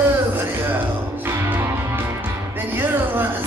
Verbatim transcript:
Nobody else. Then you're the one that